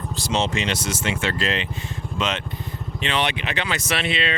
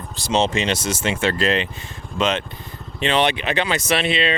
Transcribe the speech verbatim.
small penises think they're gay. But, you know, like I got my son here.